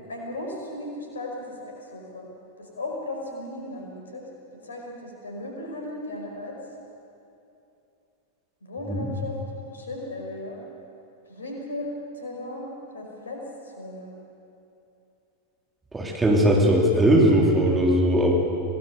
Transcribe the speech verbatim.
Eine großzügig gestaltetes Ecksofa, das auch Platz zum Liegen anbietet, bezeichnet der Möbelhandel gerne als Wohnlandschaft, Chill Area, Blicke, Terrain, Reflexzone. Boah, ich kenne es halt so als L-Sofa oder so, aber